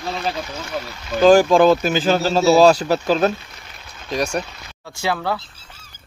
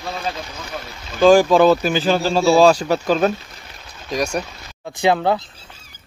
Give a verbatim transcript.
তো পরবর্তী মিশনের জন্য দোয়া আশীর্বাদ করবেন। ঠিক আছে, আছি আমরা